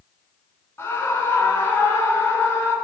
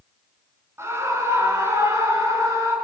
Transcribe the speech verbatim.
(no speech)